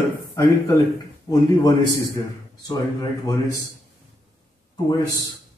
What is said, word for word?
I will collect only one S is there. So I will write one S, two S,